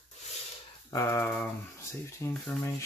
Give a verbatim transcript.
Um, safety information.